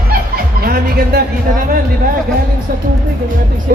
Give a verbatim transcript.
Mami ganda, kita naman, di ba? Galing sa tubig ang ating